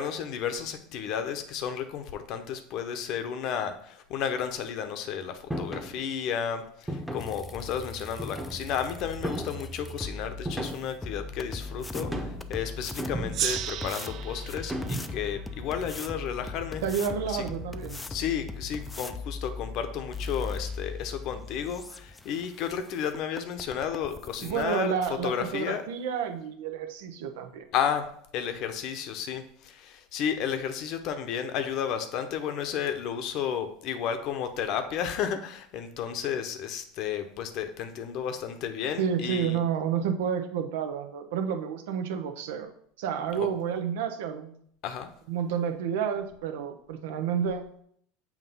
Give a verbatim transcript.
en diversas actividades que son reconfortantes puede ser una, una gran salida, no sé, la fotografía, como, como estabas mencionando, la cocina. A mí también me gusta mucho cocinar, de hecho es una actividad que disfruto, eh, específicamente preparando postres y que igual ayuda a relajarme. Te ayuda a relajarme sí, también. Sí, sí, con, justo comparto mucho este, eso contigo. ¿Y qué otra actividad me habías mencionado? ¿Cocinar, bueno, la, fotografía? La fotografía y el ejercicio también. Ah, el ejercicio, sí. Sí, el ejercicio también ayuda bastante. Bueno, ese lo uso igual como terapia. Entonces, este, pues te, te entiendo bastante bien. Sí, sí, Y... uno, uno se puede explotar, ¿no? Por ejemplo, me gusta mucho el boxeo. O sea, hago, Oh, voy al gimnasio, hago ajá. un montón de actividades, pero personalmente